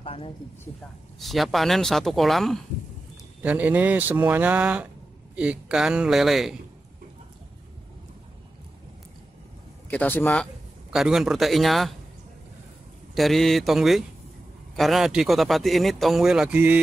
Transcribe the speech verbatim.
Panen siap panen satu kolam, dan ini semuanya ikan lele. Kita simak kandungan proteinnya dari tongwe, karena di Kota Pati ini tongwe lagi